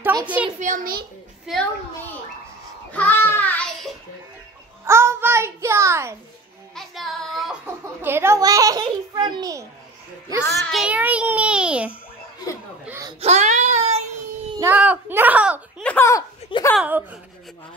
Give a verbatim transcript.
Don't hey, can you film me? Film me. Hi. Oh my God. Hello. Get away from me. You're Hi. scaring me. Hi. No, no, no, no.